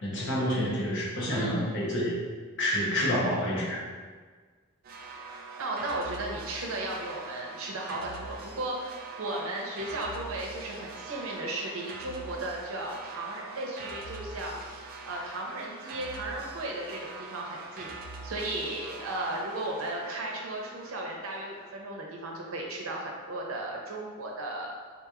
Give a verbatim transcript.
嗯，其他东西就是不限量的，可以自己吃吃到饱一直。哦，那我觉得你吃的要比我们吃的好很多。不过我们学校周围就是很幸运的是，离中国的叫唐人，类似于就像呃唐人街、唐人会的这种地方很近，所以呃，如果我们开车出校园大约五分钟的地方，就可以吃到很多的中国的